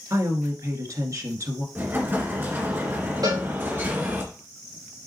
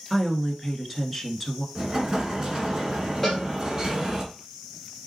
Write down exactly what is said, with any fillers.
I only paid attention to what...